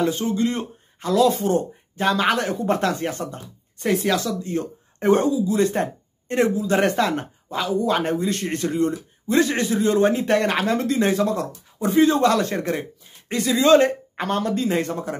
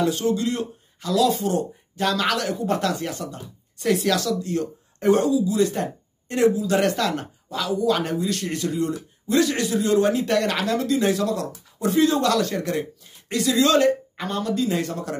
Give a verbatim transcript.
la soo geliyo ha loo furo jaamacada ay ku bartaan siyaasadda say siyaasad iyo ay wax ugu guuleystaan inay guul dareystaanna waxa ugu wacnaa wiilashii Ciise Riyoole wiilashii Ciise Riyoole waa nin taagan camaamadiina haysa ma karo war fiidiyowga hala share gareey Ciise Riyoole camaamadiina haysa ma karo